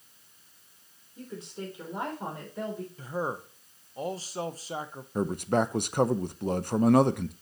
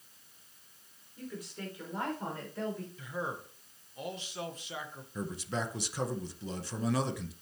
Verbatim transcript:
You could stake your life on it. They'll be... To her, all self-sacrifice... Herbert's back was covered with blood from another... Con